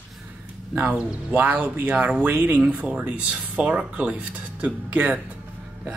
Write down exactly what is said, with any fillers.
Now, while we are waiting for this forklift to get